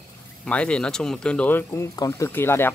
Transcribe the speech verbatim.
Máy thì nói chung tương đối cũng còn cực kỳ là đẹp.